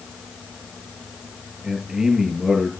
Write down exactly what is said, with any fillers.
Aunt Amy muttered,